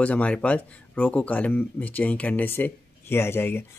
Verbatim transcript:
हमारे पास रो को कॉलम में चेंज करने से ये आ जाएगा।